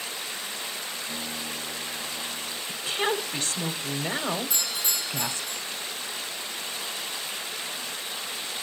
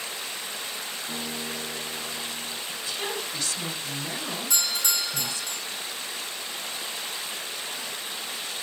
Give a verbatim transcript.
Can't be smoking now, gasped